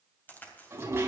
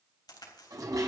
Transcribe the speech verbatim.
(no speech)